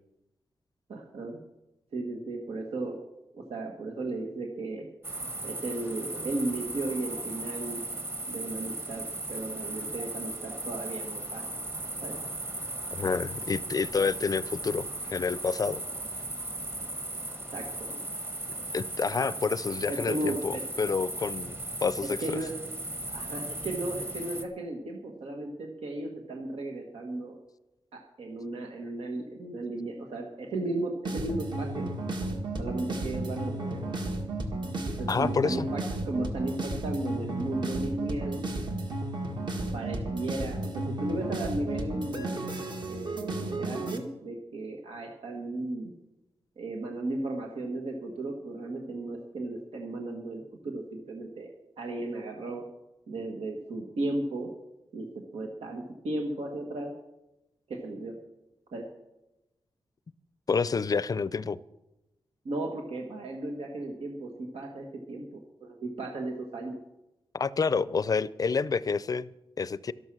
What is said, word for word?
Ajá. Sí, sí, sí, por eso, o sea, por eso le dice que es el, el inicio y el final de una amistad, pero realmente esa amistad todavía no pasa, ¿sabes? Ajá, y, y todavía tiene futuro en el pasado. Exacto. Eh, Ajá, por eso es viaje en Es el como, tiempo, es, pero con pasos es que no extras. es, ajá, es que no, es que no es viaje en el tiempo, solamente es que ellos están regresando a- en una, en una, en una línea, o sea, es el mismo, es el mismo espacio, solamente que ellos van al revés. Entonces, Ajá, como por están eso. impact, como están impactando en el mundo lineal, pareciera, o sea, si tú lo ves a nivel eh, grande, de que ah, están eh, mandando información desde el futuro, pues realmente no es que lo estén mandando del futuro, simplemente alguien agarró desde su tiempo y se fue tanto tiempo hacia atrás que se les dio. ¿Sabes? Por eso es viaje en el tiempo. No, porque para él no es viaje en el tiempo, sí pasa ese tiempo, o sea, sí pasan esos años. Ah, claro, o sea, él, él envejece ese tiempo.